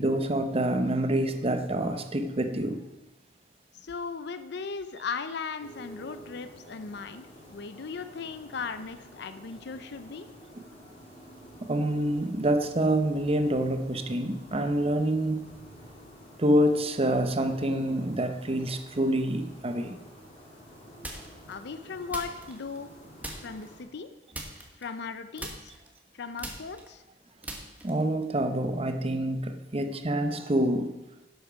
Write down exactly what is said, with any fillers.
Those are the memories that uh, stick with you. So, with these islands and road trips in mind, where do you think our next adventure should be? Um, that's the million dollar question. I'm learning towards uh, something that feels truly away. Away from what? Do? From the city? From our routines? From our phones? All of the above, I think a chance to